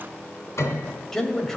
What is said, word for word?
Genuine